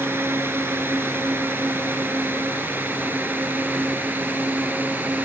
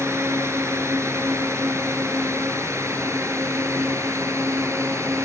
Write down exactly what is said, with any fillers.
(no speech)